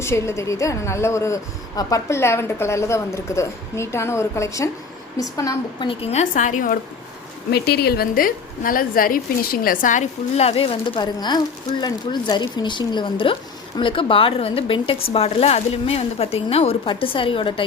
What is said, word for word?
ஷேடில் தெரியுது. ஆனால் நல்ல ஒரு பர்பிள் லேவெண்டர் கலரில் தான் வந்திருக்குது. நீட்டான ஒரு கலெக்ஷன், மிஸ் பண்ணாமல் புக் பண்ணிக்கோங்க. சாரியோட மெட்டீரியல் வந்து நல்லா ஜரி ஃபினிஷிங்கில், சாரீ ஃபுல்லாகவே வந்து பாருங்கள் ஃபுல் அண்ட் ஃபுல் ஜரி ஃபினிஷிங்கில் வந்துடும். நம்மளுக்கு பார்டர் வந்து பென்டெக்ஸ் பார்டரில், அதுலேயுமே வந்து பார்த்திங்கன்னா ஒரு பட்டு சாரியோட டைப்